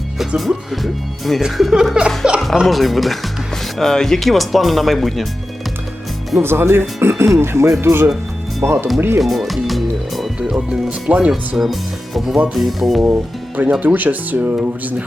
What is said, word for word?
А це будка, так? Ні. А може і буде. Які у вас плани на майбутнє? Ну, взагалі, ми дуже багато мріємо, і один з планів – це побувати і по... прийняти участь в різних